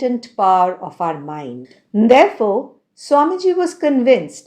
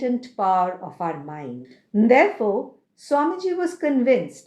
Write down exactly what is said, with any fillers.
power of our mind. Therefore, Swamiji was convinced